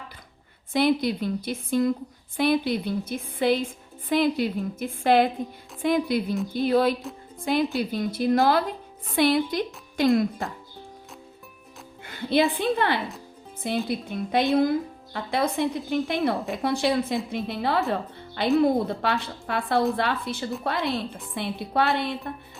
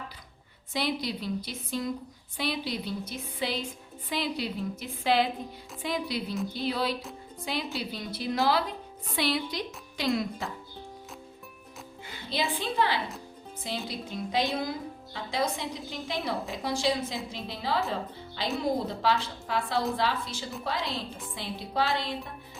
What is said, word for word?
cento e vinte e cinco, cento e vinte e seis, cento e vinte e sete, cento e vinte e oito, cento e vinte e nove, cento e trinta. E assim vai, cento e trinta e um até o cento e trinta e nove. Aí quando chega no cento e trinta e nove, ó, aí muda, passa, passa a usar a ficha do quarenta, cento e quarenta,